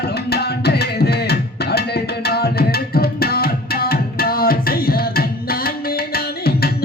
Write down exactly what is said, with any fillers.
(no speech)